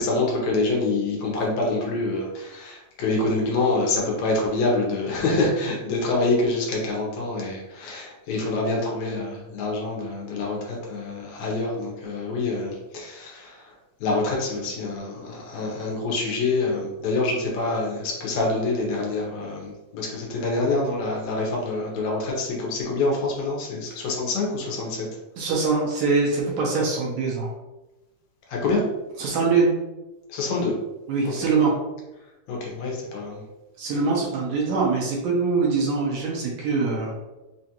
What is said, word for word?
Ça montre que les jeunes, ils ne comprennent pas non plus euh, que économiquement, ça ne peut pas être viable de, de travailler que jusqu'à quarante ans et, et il faudra bien trouver euh, l'argent de, de la retraite euh, ailleurs. Donc euh, oui, euh, la retraite, c'est aussi un, un- un gros sujet. Euh, D'ailleurs, je ne sais pas ce que ça a donné les dernières... euh, parce que c'était l'année dernière, dans la, la réforme de, de la retraite, c'est co- c'est combien en France maintenant? C'est c'est soixante-cinq ou soixante-sept? soixante, c'est c'est pour passer à soixante-deux ans. À combien? soixante-deux, soixante-deux. oui, seulement. Ok, ouais, c'est pas... Seulement soixante-deux ans. Mais ce que nous nous disons aux jeunes, c'est que euh,